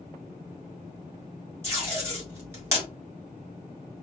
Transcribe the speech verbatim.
(no speech)